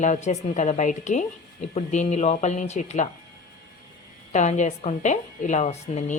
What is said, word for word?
ఇలా వచ్చేసింది కదా బయటికి. ఇప్పుడు దీన్ని లోపల నుంచి ఇట్లా టర్న్ చేసుకుంటే ఇలా వస్తుంది.